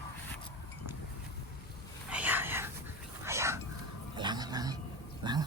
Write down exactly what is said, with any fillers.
Ayan, ayan. Ayan. Langan, langan. Langan.